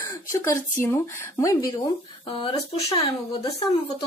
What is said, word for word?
всю картину мы берем, распушаем его до самого